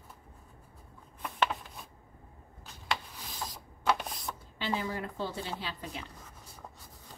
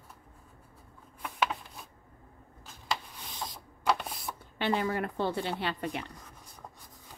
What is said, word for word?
And then we're going to fold it in half again.